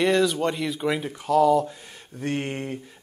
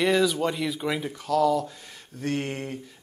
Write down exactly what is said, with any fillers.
is what he's going to call the